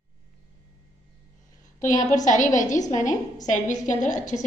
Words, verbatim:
तो यहाँ पर सारी वेजीज मैंने सैंडविच के अंदर अच्छे से